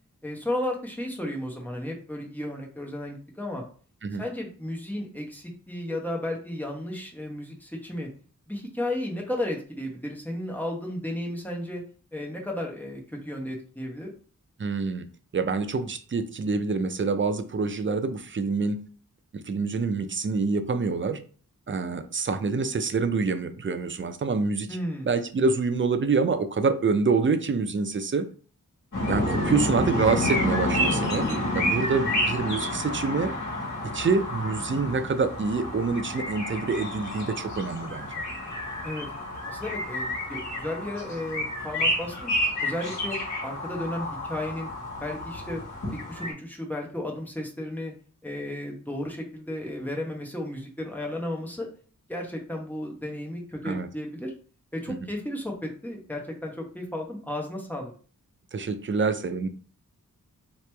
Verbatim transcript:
Eee, son olarak da şeyi sorayım o zaman, hani, hep böyle iyi örnekler üzerinden gittik ama Hı hı. sence müziğin eksikliği ya da belki yanlış, eee, müzik seçimi bir hikâyeyi ne kadar etkileyebilir? Senin aldığın deneyimi sence, eee, ne kadar, eee, kötü yönde etkileyebilir? Hımm. Ya, bence çok ciddi etkileyebilir. Mesela bazı projelerde bu filmin film müziğinin miks'ini iyi yapamıyorlar. Eee, sahnelerin seslerini duyuyamıyor duyamıyorsun aslında ama müzik Hımm. belki biraz uyumlu olabiliyor ama o kadar önde oluyor ki müziğin sesi, yani kopuyorsun artık rahatsız etmeye başlıyor seni. Ya, burada bir müzik seçimi, iki müziğin ne kadar iyi onun içine entegre edildiği de çok önemli bence. Evet. Aslında evet, eee, ge güzel bir yere, eee, parmak bastın. Özellikle arkada dönen hikâyenin belki, işte, bir kuşun uçuşu, belki o adım seslerini, eee, doğru şekilde, eee, verememesi, o müziklerin ayarlanamaması gerçekten bu deneyimi kötü Evet. etkileyebilir. Eee, Hı çok hı. keyifli bir sohbetti. Gerçekten çok keyif aldım. Ağzına sağlık. Teşekkürler senin.